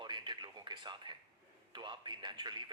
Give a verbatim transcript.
oriented लोगों के साथ हैं तो आप भी नेचुरली